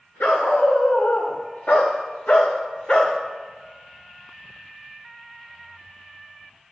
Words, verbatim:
(no speech)